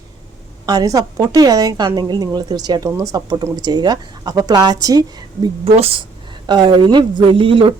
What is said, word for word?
ആരെയും സപ്പോർട്ട് ചെയ്യാതെ കാണണമെങ്കിൽ നിങ്ങൾ തീർച്ചയായിട്ടും ഒന്ന് സപ്പോർട്ടും കൂടി ചെയ്യുക. അപ്പോൾ പ്ലാച്ചി ബിഗ് ബോസ് ഇനി വെളിയിലോട്ട്